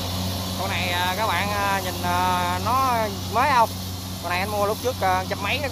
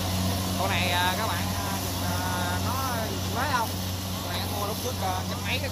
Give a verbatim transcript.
Con này các bạn nhìn nó mới không? Con này anh mua lúc trước trăm mấy